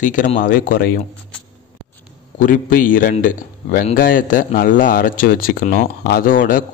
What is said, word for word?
சீக்கிரமாகவே குறையும். குறிப்பு இரண்டு, வெங்காயத்தை நல்லா அரைச்சி வச்சுக்கணும். அதோட